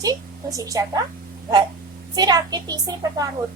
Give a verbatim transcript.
ठीक, तो शिक्षा का घर। फिर आपके तीसरे प्रकार होते